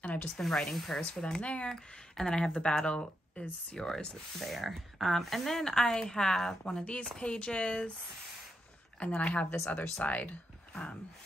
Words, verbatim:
and I've just been writing prayers for them there. And then I have The Battle Is Yours there. Um, and then I have one of these pages, and then I have this other side um,